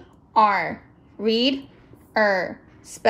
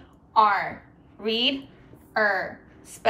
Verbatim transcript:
R. Read, er. Spell